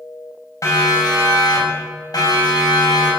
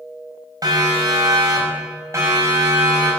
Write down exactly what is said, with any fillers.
(no speech)